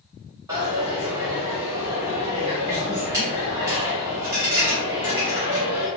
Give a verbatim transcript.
(no speech)